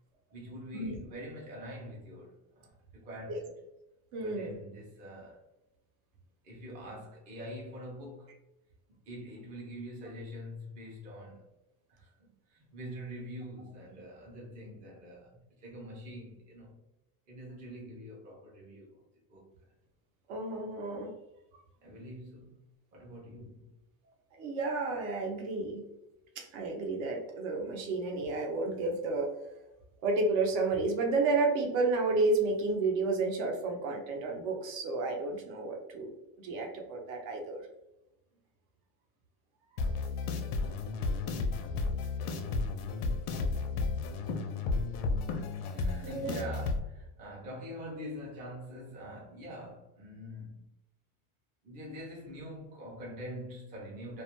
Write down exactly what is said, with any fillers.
which would be very much aligned with your uh, requirement. Hmm. Wherein this, uh, if you ask A I for a book, it, it will give you suggestions based on based on reviews and uh, other things, and uh, it's like a machine, you know. It doesn't really give you a proper review of the book. Uh-huh. I believe so. What about you? Yeah, I agree. I agree that the machine and A I won't give the particular summaries. But then there are people nowadays making videos and short form content on books, so I don't know what to react about that either. Yeah. Uh, talking about these uh, chances, uh, yeah. Mm, there, there's this new co- content, sorry, new